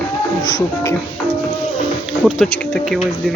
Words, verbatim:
Шубки. Курточки такі ось, дивіться.